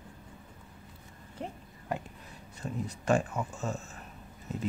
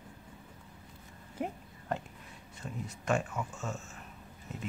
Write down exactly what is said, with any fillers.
Okay, right. So it's type of a